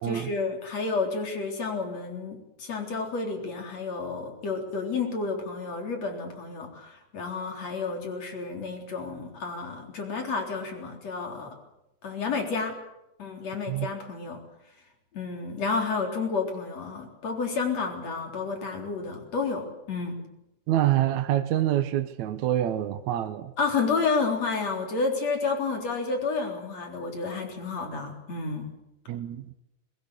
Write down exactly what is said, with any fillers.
就嗯。是还有就是像我们像教会里边还有有有印度的朋友、日本的朋友，然后还有就是那种啊，Jamaica 叫什么叫呃牙买加，嗯，牙买加朋友，嗯，然后还有中国朋友啊，包括香港的，包括大陆的都有，嗯。那还还真的是挺多元文化的。啊，很多元文化呀，我觉得其实交朋友交一些多元文化的，我觉得还挺好的，嗯。嗯。